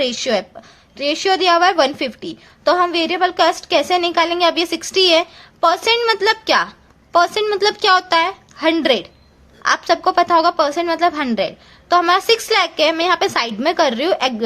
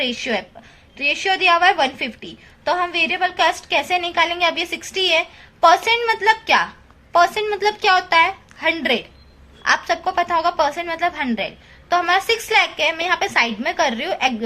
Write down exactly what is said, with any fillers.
Ratio है, ratio दिया हुआ है वन फिफ्टी, तो हम वेरिएबल कॉस्ट कैसे निकालेंगे? अब ये सिक्सटी है, परसेंट मतलब क्या? परसेंट मतलब क्या होता है? हंड्रेड। आप सबको पता होगा परसेंट मतलब हंड्रेड। तो हमारा सिक्स लाख है, मैं यहाँ पे साइड में कर रही हूँ